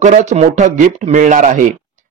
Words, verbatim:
लवकरच मोठं गिफ्ट मिळणार आहे।